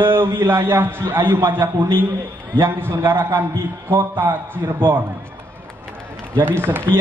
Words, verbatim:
ke wilayah Ciayu Majakuning yang diselenggarakan di kota Cirebon. Jadi setiap